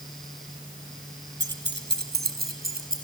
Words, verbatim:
(no speech)